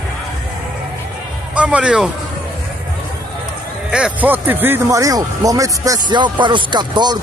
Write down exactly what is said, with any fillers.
Ó, Marinho, é foto e vídeo, Marinho, momento especial para os católicos.